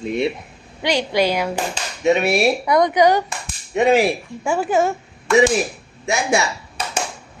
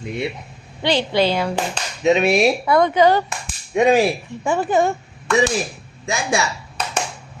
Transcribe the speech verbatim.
Flip. Flip play ng flip. Jeremy. Tawag ka oh. Jeremy. Tawag ka oh. Jeremy. Dada.